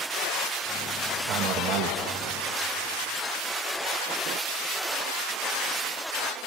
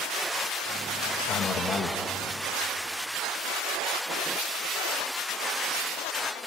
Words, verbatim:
anormal.